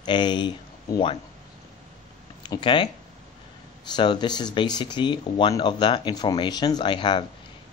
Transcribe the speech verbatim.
A one. Okay, so this is basically one of the informations. I have